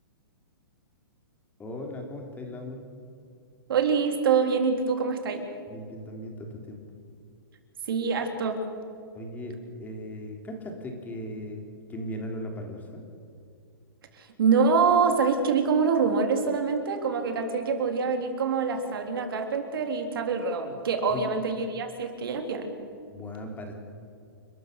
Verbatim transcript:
Hola, ¿cómo estáis, Lau? Olis, ¿todo bien? ¿Y tú cómo estás? Bien, bien, también tanto tiempo. Sí, harto. Oye, eh, ¿cachaste que quién viene a Lollapalooza? No, ¿sabéis que vi como unos rumores solamente? Como que caché que podría venir como la Sabrina Carpenter y Chappell Roan, que Y, obviamente yo iría si es que ellas vienen. bueno,